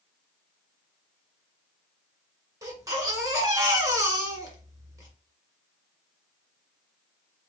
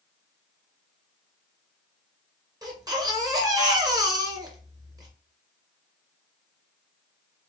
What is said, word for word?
(no speech)